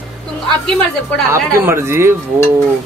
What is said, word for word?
तुम आपकी मर्जी को डालना, आपकी मर्जी। वो